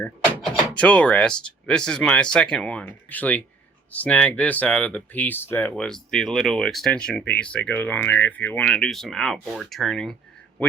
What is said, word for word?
tool rest. This is my second one. Actually snagged this out of the piece that was the little extension piece that goes on there if you want to do some outboard turning.